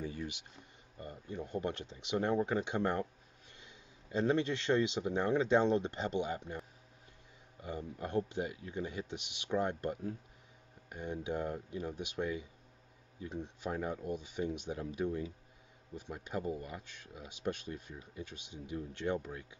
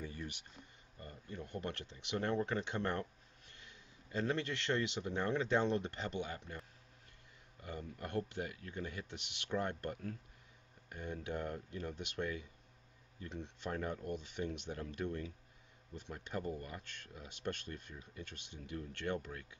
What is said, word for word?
going to use uh, you know, a whole bunch of things. So now we're going to come out, and let me just show you something now. I'm going to download the Pebble app now. Um, I hope that you're going to hit the subscribe button, and uh, you know, this way you can find out all the things that I'm doing with my Pebble watch, uh, especially if you're interested in doing jailbreak.